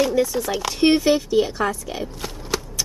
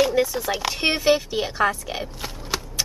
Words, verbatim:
think this was like two fifty at Costco.